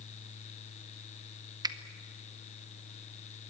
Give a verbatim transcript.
(no speech)